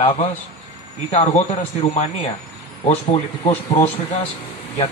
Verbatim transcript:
Είτε αργότερα στη Ρουμανία ως πολιτικός πρόσφυγας για